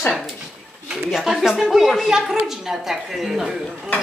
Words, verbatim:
Przemyśl. Ja tak tam jak rodzina, tak. No.